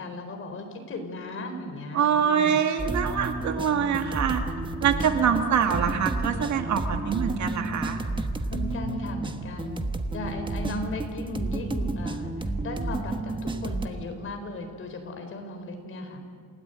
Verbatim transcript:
กันแล้วก็บอกว่าคิดถึงนะอย่างเงี้ยโอ๊ยน่ารักจังเลยอะค่ะแล้วกับน้องสาวล่ะคะก็แสดงออกแบบนี้เหมือนกันเหรอคะเหมือนกันค่ะเหมือนกันจะไอ้ไอ้น้องเล็กยิ่งยิ่งได้ความรักจากทุกคนไปเยอะมากเลยโดยเฉพาะไอ้เจ้าน้องเล็กเนี่ยค่ะ